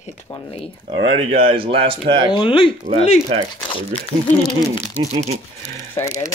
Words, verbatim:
Hit one Lee. Alrighty guys, last pack. One Lee. Last Lee. pack. Sorry guys.